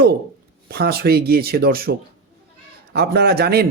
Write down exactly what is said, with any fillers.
ফাঁস হয়ে গিয়েছে দর্শক। আপনারা জানেন